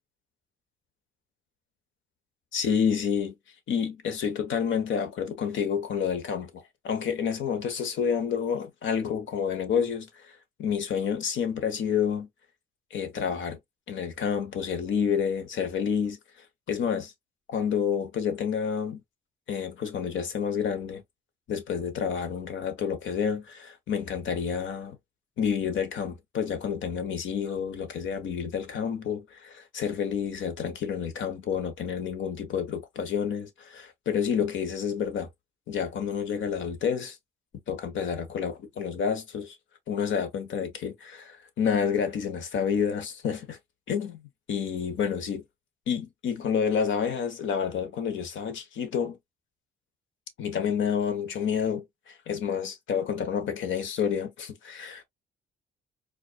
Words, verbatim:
Sí, sí, y estoy totalmente de acuerdo contigo con lo del campo. Aunque en ese momento estoy estudiando algo como de negocios, mi sueño siempre ha sido eh, trabajar en el campo, ser libre, ser feliz. Es más, cuando pues ya tenga, eh, pues cuando ya esté más grande, después de trabajar un rato, lo que sea, me encantaría vivir del campo. Pues ya cuando tenga mis hijos, lo que sea, vivir del campo, ser feliz, ser tranquilo en el campo, no tener ningún tipo de preocupaciones. Pero sí, lo que dices es verdad. Ya cuando uno llega a la adultez, toca empezar a colaborar con los gastos. Uno se da cuenta de que nada es gratis en esta vida. Y bueno, sí. Y, y con lo de las abejas, la verdad, cuando yo estaba chiquito, a mí también me daba mucho miedo. Es más, te voy a contar una pequeña historia.